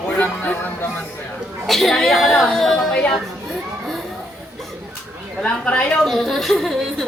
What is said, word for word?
Walang naramdaman ko yan. Kaya ka lang, papapaya. Walang karayom.